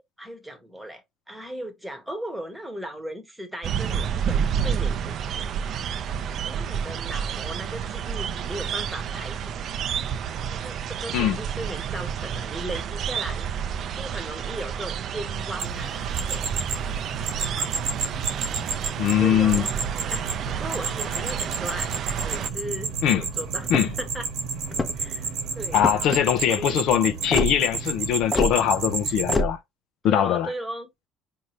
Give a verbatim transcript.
还有讲什么嘞？啊，还有讲哦，那种老人痴呆症的睡眠不足，因为你的脑哦那个记忆力没有办法排除，这个也是睡眠造成的，你累积下来就很容易有这种健忘感。嗯。因为我是还有讲说啊，我是嗯做到。对啊，这些东西也不是说你听一两次你就能做得好的东西来的啦，知道的啦。对咯，